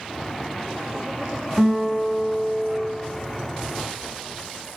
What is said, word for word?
(no speech)